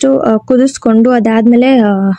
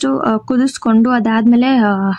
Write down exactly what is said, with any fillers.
ಕುದಿಸ್ಕೊಂಡು ಅದಾದ್ಮೇಲೆ